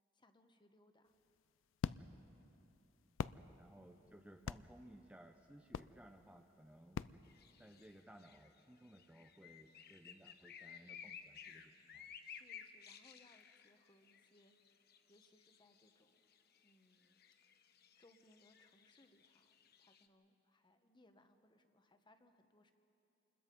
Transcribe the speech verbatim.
下东区溜达。然后就是放空一下思绪，这样的话可能在这个大脑轻松的时候会，这个灵感会自然的蹦出来，是这个情况。是是，然后要结合一些，尤其是在这种嗯周边的城市里哈，它可能还夜晚或者什么还发生很多事。